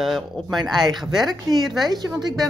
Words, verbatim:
op mijn eigen werk neer, weet je, want ik ben